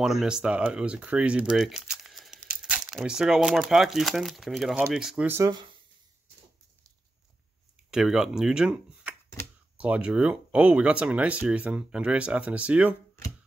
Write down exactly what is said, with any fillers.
want to miss that. It was a crazy break. And we still got one more pack, Ethan. Can we get a hobby exclusive? Okay, we got Nugent, Claude Giroux. Oh, we got something nice here, Ethan. Andreas Athanasiou,